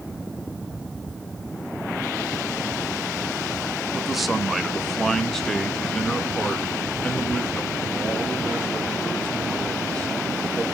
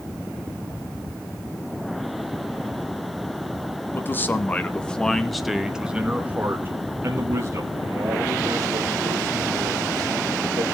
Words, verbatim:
But the sunlight of the flying stage was in her heart, and the wisdom of all the